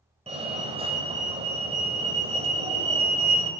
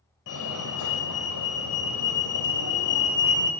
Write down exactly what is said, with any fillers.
(no speech)